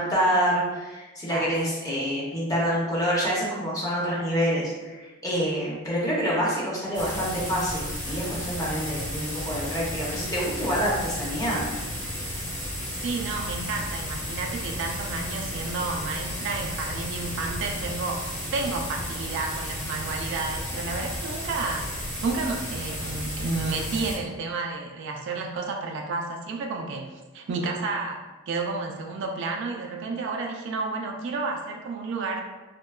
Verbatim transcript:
resaltar, si la querés eh, pintar de algún color, ya eso es como son otros niveles. Eh, pero creo que lo básico sale bastante fácil y es cuestión también de, de un poco de práctica. Pero si te gusta igual la artesanía. Sí, no, me encanta. Imagínate que tantos años siendo maestra en jardín de infantes tengo, tengo facilidad con las manualidades, pero la verdad es que nunca, nunca eh, me metí en el tema de, de hacer las cosas para la casa. Siempre como que mi casa quedó como en segundo plano y de repente ahora dije, no, bueno, quiero hacer como un lugar